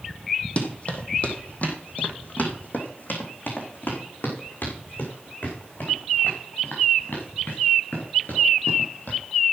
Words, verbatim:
(no speech)